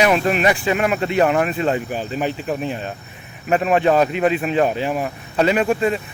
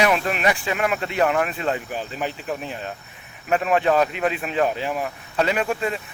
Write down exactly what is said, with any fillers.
ਹੁਣ ਤੋਂ next time ਨਾ ਮੈਂ ਕਦੀ ਆਉਣਾ ਨਹੀਂ ਸੀ ਲਾਈਵ ਕਾਲ 'ਤੇ, ਮੈਂ ਅੱਜ ਤੱਕ ਨਹੀਂ ਆਇਆ। ਮੈਂ ਤੈਨੂੰ ਅੱਜ ਆਖਰੀ ਵਾਰੀ ਸਮਝਾ ਰਿਹਾ ਵਾਂ। ਹਲੇ ਮੇਰੇ ਕੋਲ ਤੇਰੇ